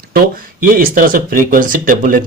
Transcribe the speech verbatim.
तो ये इस तरह से फ्रीक्वेंसी टेबल